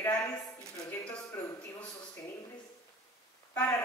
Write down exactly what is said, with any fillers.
integrales y proyectos productivos sostenibles para